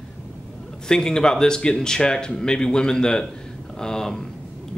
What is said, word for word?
thinking about this getting checked, maybe women that um,